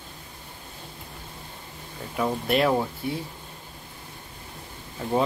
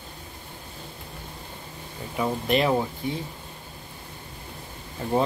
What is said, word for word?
Apertar o Del aqui. Agora